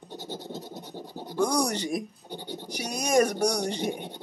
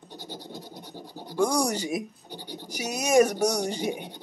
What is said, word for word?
Bougie. She is bougie.